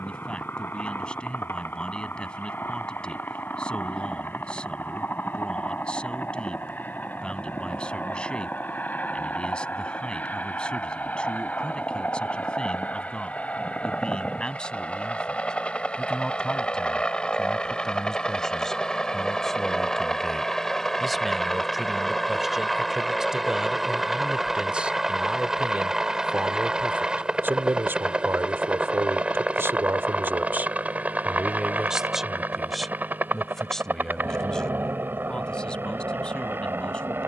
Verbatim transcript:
the fact that we understand by body a definite quantity, so long, so broad, so deep, bounded by a certain shape, and it is the height of absurdity to predicate such a thing of God, a being absolutely infinite. We can all call it time. John put down his brushes and walked slowly to the gate. This manner of treating the question attributes to God an omnipotence, in my opinion, far more perfect. Some minutes went by before Foley took the cigar from his lips and, leaning against the chimneypiece, looked fixedly at his visitor. All this is most absurd and most